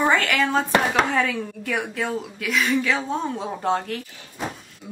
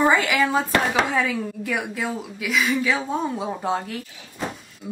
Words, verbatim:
Alright, and let's uh, go ahead and get, get, get, get along, little doggy.